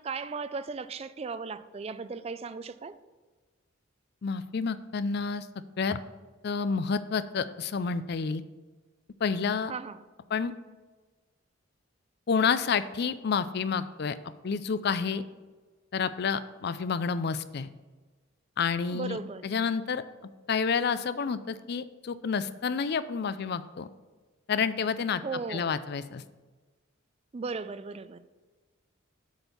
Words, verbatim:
काय महत्त्वाचं लक्षात ठेवावं लागतं याबद्दल काही सांगू शकाल? माफी मागताना सगळ्यात अ, महत्त्वाचं असं म्हणता येईल, की पहिला हां, हां. आपण कोणासाठी माफी मागतोय? आपली चूक आहे, तर आपलं माफी मागणं मस्ट आहे. आणि बरोबर. त्याच्यानंतर अप- काही वेळेला असं पण होतं, की चूक नसतानाही आपण माफी मागतो. कारण तेव्हा ते नातं हो. आपल्याला वाचवायचं असतं. बरोबर, बरोबर.